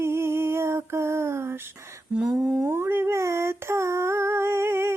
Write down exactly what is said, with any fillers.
আকাশ মোর ব্যথায়